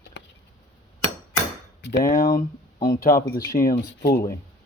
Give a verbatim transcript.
down on top of the shims fully.